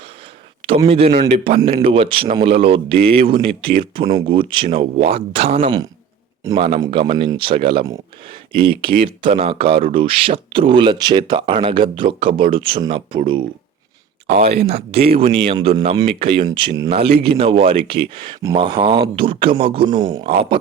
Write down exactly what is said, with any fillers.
తొమ్మిది నుండి పన్నెండు వచనములలో దేవుని తీర్పును గూర్చిన వాగ్దానం మనం గమనించగలము. ఈ కీర్తనాకారుడు శత్రువుల చేత అణగద్రొక్కబడుచున్నప్పుడు ఆయన దేవుని యందు నమ్మికయుంచి నలిగిన వారికి మహాదుర్గమగును, ఆప